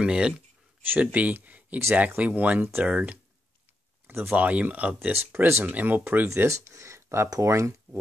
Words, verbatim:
mid should be exactly one-third the volume of this prism. And we'll prove this by pouring water.